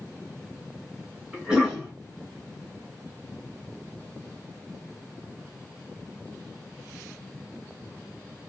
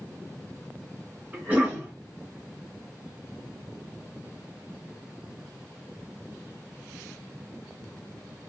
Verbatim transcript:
(no speech)